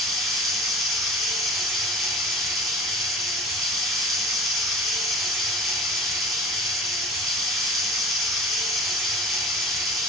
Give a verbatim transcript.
(no speech)